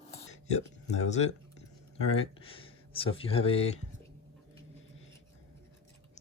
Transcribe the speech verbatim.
Yep, that was it. All right, so if you have a